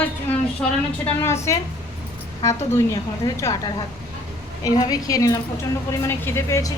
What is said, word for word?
সরানো ছেটানো আছে, হাতও ধুইনি এখন, হচ্ছে আটার হাত। এইভাবেই খেয়ে নিলাম, প্রচণ্ড পরিমাণে খিদে পেয়েছিল।